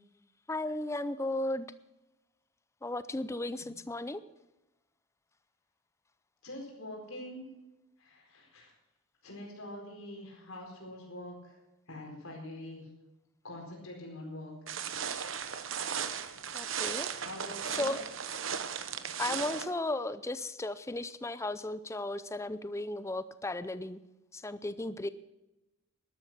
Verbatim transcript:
Hi, I'm good. What you doing since morning? Okay. So I'm also just uh, finished my household chores and I'm doing work parallelly. So I'm taking break.